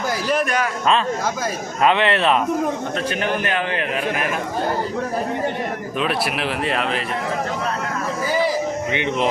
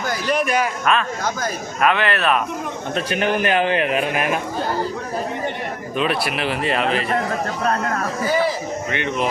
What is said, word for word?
యాభై ఐదా అంత చిన్నగా ఉంది యాభై ఐదు అరే నాయన దూడ చిన్నగా ఉంది యాభై ఐదు బ్రీడ్